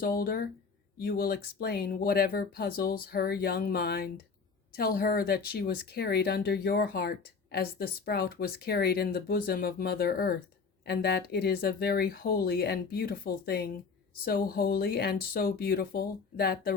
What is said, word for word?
older, you will explain whatever puzzles her young mind. Tell her that she was carried under your heart, as the sprout was carried in the bosom of Mother Earth, and that it is a very holy and beautiful thing, so holy and so beautiful that the